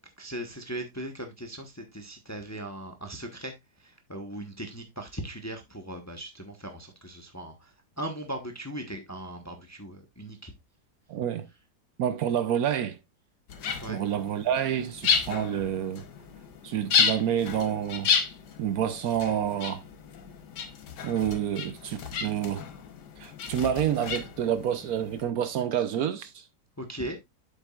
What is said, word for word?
C'est c'est ce que j'allais te poser comme question, c'était si tu avais un, un secret euh, ou une technique particulière pour euh, bah, justement faire en sorte que ce soit un, un bon barbecue et quel- un barbecue euh, unique. Ouais. Moi, pour la volaille, Ouais, pour la volaille, tu prends le, tu, tu la mets dans une boisson, euh, tu, euh, tu marines avec de la boisson, avec une boisson gazeuse. ok.